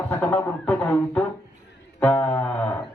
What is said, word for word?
Sa kamabong tunay ito,